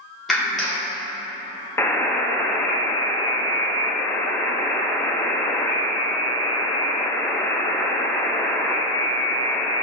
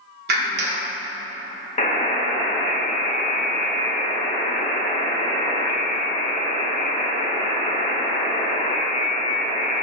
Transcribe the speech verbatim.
(no speech)